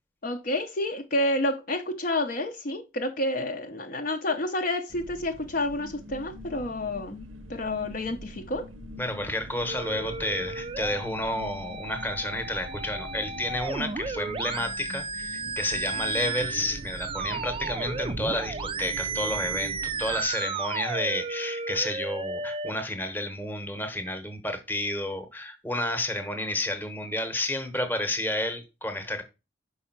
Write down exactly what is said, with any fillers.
Ok, sí, que lo he escuchado de él, sí. Creo que no, no, no, sa- no sabría decirte si he escuchado alguno de sus temas, pero, pero lo identifico. Bueno, cualquier cosa, luego te, te dejo uno, unas canciones y te las escuchas. Bueno, él tiene una que fue emblemática, que se llama Levels. Mira, la ponían prácticamente en todas las discotecas, todos los eventos, todas las ceremonias de, qué sé yo, una final del mundo, una final de un partido, una ceremonia inicial de un mundial. Siempre aparecía él con esta.